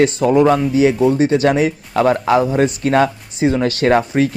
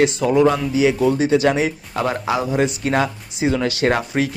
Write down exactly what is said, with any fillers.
solo run দিয়ে গোল দিতে জানে, আবার আলভারেজ কিনা সিজনের সেরা ফ্রি